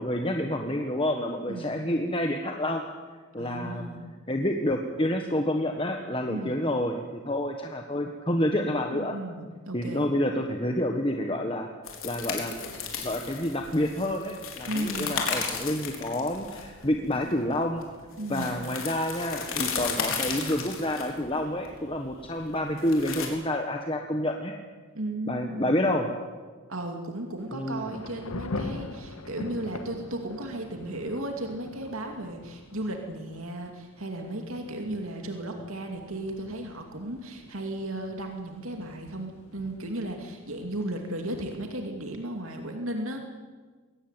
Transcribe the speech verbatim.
Người nhắc đến Quảng Ninh, đúng không? Là mọi người sẽ nghĩ ngay đến Hạ Long, là cái vịnh được UNESCO công nhận á, là nổi tiếng rồi. Thì thôi chắc là tôi không giới thiệu cho bạn nữa. Ừm, ô Thì kê. thôi bây giờ tôi phải giới thiệu cái gì phải, gọi là là, gọi là, gọi là, cái gì đặc biệt hơn ấy. Là ví dụ như là ở Quảng Ninh thì có vịnh Bái Tử Long, và ngoài ra nha, thì còn có cái vườn quốc gia Bái Tử Long ấy, cũng là một trong ba mươi tư cái vườn quốc gia được a sê an công nhận ấy. Bà Ừm. bà biết không? Ờ, cũng cũng có coi Ừm. trên mấy cái, kiểu như là, tôi tôi cũng có hay tìm hiểu ở trên mấy cái báo về du lịch nè, hay là mấy cái, kiểu như là, Traveloka này kia, tôi thấy họ cũng hay, ơ, đăng những cái bài thông ưm, kiểu như là, dạng du lịch rồi giới thiệu mấy cái địa điểm ở ngoài Quảng Ninh á.